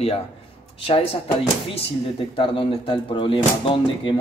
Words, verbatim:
Ya es hasta difícil detectar dónde está el problema, dónde quemó.